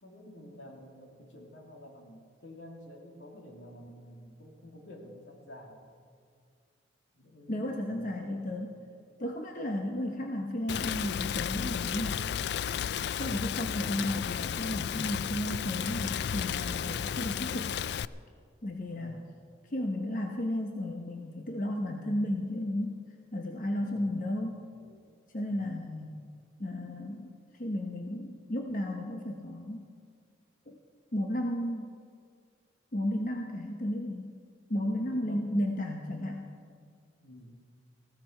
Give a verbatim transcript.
Không biết thì là một ở thị trường khác hoặc là bằng freelance thì có thể làm bằng công, công việc ở thời gian dài. Nếu mà thời gian dài thì tớ tớ không biết là những người khác làm freelance thì tớ cũng được như nào. Tức là cái công việc này thì tớ cũng làm freelance thì là khi tiếp tục. Bởi vì là khi mà mình đã làm freelance rồi mình phải tự lo cho bản thân mình chứ làm gì có ai lo cho mình đâu. Cho nên là à, khi mình mình lúc nào mình cũng phải có bốn năm bốn đến năm cái tôi nghĩ bốn đến năm nền tảng chẳng hạn.